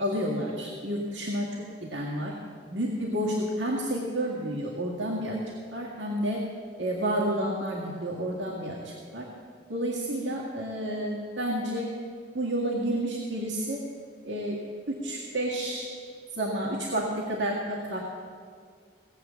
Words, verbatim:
Alıyorlar. Yurt dışına çok giden var. Büyük bir boşluk hem sektör büyüyor, oradan bir açık var hem de e, var olanlar gidiyor, oradan bir açık var. Dolayısıyla e, bence bu yola girmiş birisi üç beş zaman, üç vakte kadar kalkar.